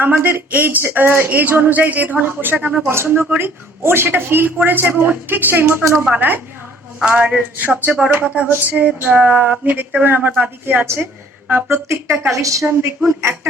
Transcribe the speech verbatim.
আমাদের age age অনুযায়ী যে ধরনের পোশাক আমরা পছন্দ করি ও সেটা ফিল করেছে এবং ঠিক সেই মতন ও বানায়। আর সবচেয়ে বড় কথা হচ্ছে আপনি দেখতে পারেন আমার বাদিকে আছে প্রত্যেকটা কালেকশন দেখুন, একটা